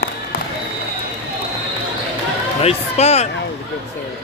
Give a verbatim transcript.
Nice spot. That was a good serve.